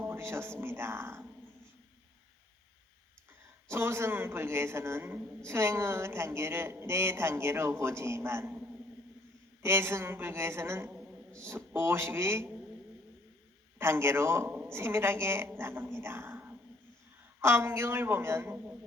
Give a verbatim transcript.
오르셨습니다. 소승불교에서는 수행의 단계를 네 단계로 보지만 대승불교에서는 오십이 단계로 세밀하게 나눕니다. 화엄경을 보면